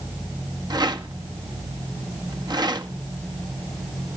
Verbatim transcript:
(no speech)